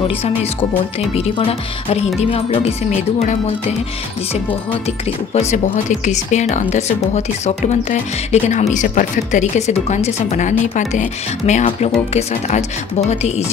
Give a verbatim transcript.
उड़ीसा में इसको बोलते हैं बिरी बड़ा और हिंदी में आप लोग इसे मेदू बड़ा बोलते हैं, जिसे बहुत ही ऊपर से बहुत ही क्रिस्पी एंड अंदर से बहुत ही सॉफ्ट बनता है। लेकिन हम इसे परफेक्ट तरीके से दुकान जैसा बना नहीं पाते हैं। मैं आप लोगों के साथ आज बहुत ही ईजी